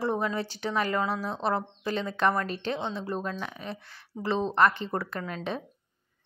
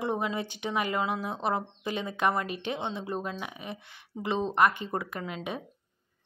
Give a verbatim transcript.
Glue gun വെച്ചിട്ട് നല്ലോണം ഒന്ന് ഉറപ്പിൽ നിൽക്കാൻ വേണ്ടിയിട്ട് ഒന്ന് ഗ്ലൂ ഗൺ ഗ്ലൂ ആക്കി കൊടുക്കുന്നുണ്ട്.